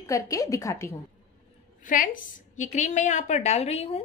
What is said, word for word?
करके दिखाती हूँ। फ्रेंड्स, ये क्रीम मैं यहाँ पर डाल रही हूँ।